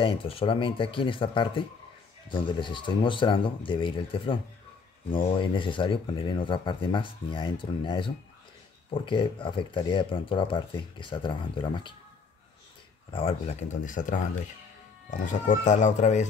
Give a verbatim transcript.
Adentro, solamente aquí en esta parte donde les estoy mostrando debe ir el teflón. No es necesario ponerle en otra parte más, ni adentro ni nada de eso, porque afectaría de pronto la parte que está trabajando la máquina, la válvula que es donde está trabajando ella. Vamos a cortarla otra vez.